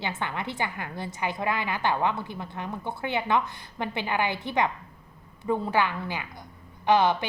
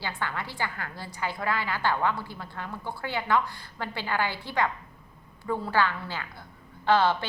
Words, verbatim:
ยังสามารถที่จะหาเงินใช้เขาได้นะแต่ว่าบางทีบางครั้งมันก็เครียดเนาะมันเป็นอะไรที่แบบรุงรังเนี่ยเออเป็น